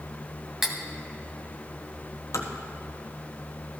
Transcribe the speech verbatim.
(no speech)